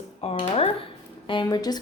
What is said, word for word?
R, and we're just